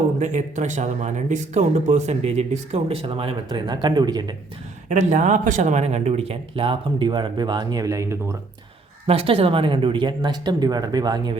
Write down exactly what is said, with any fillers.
Discount എത്ര ശതമാനം, discount percentage, discount ശതമാനം എത്രയെന്നാണ് കണ്ടുപിടിക്കേണ്ടത്. ഇവിടെ ലാഭ ശതമാനം കണ്ടുപിടിക്കാൻ ലാഭം ഡിവൈഡഡ് ബൈ വാങ്ങിയ വില ഇൻറ്റു നൂറ്, നഷ്ട ശതമാനം കണ്ടുപിടിക്കാൻ നഷ്ടം ഡിവൈഡഡ് ബൈ വാങ്ങിയ വില